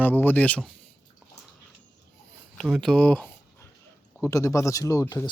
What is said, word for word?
বাবু দিয়েছো তুমি তো খুঁটা দিয়ে বাঁধা ছিল ওইটা